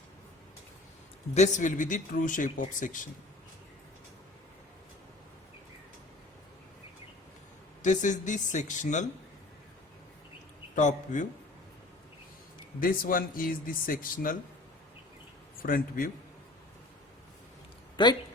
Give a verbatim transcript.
This will be the true shape of section. This is the sectional top view. This one is the sectional front view, right?